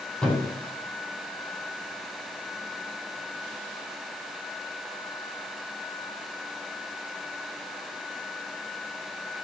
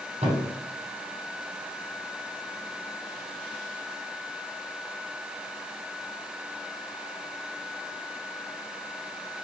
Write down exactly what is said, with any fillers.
(no speech)